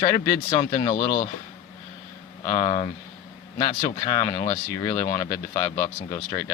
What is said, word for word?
try to bid something a little um, not so common, unless you really want to bid the five bucks and go straight down.